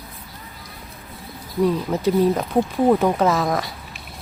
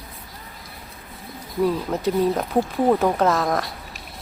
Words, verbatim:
นี่มันจะมีแบบผู้ๆตรงกลางอ่ะ